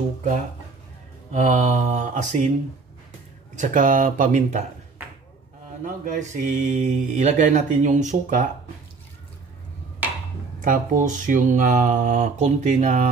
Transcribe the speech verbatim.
suka, uh, asin, at saka paminta. Uh, now guys, ilagay natin yung suka, tapos yung uh, konti na